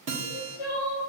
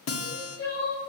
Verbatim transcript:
(no speech)